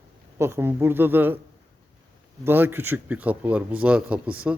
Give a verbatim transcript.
Bakın burada da daha küçük bir kapı var. Buzağı kapısı.